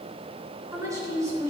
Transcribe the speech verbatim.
How much do you